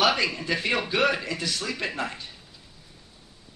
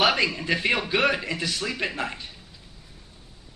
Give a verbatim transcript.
loving and to feel good and to sleep at night.